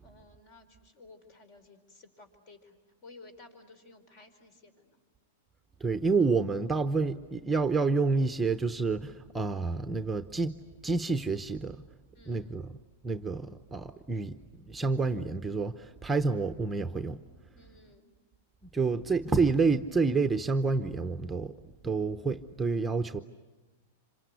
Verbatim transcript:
哦，那确实我不太了解 Spark Data，我以为大部分都是用 Python 写的呢。对，因为我们大部分要要用一些就是啊、呃那个机机器学习的那嗯个那个啊、呃语相关语言，比如说 Python，我我们也会用，嗯，就这这一类这一类的相关语言我们都都会都有要求。